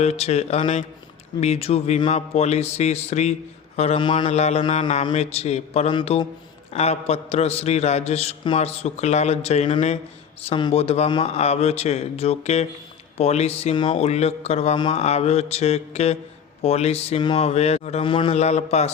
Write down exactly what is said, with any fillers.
છે અને બીજું વીમા પોલિસી શ્રી રમણલાલના નામે છે, પરંતુ આ પત્ર શ્રી રાજેશકુમાર સુખલાલ જૈનને સંબોધવામાં આવ્યો છે. જોકે પોલિસીમાં ઉલ્લેખ કરવામાં આવ્યો છે કે પોલિસીમાં વેચ રમણલાલ પાસે